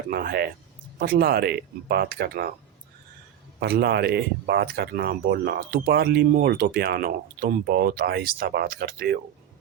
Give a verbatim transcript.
करना है। परलारे बात करना, परलारे बात करना बोलना। तू पार्ली मोल्तो पियानो, तुम बहुत आहिस्ता बात करते हो।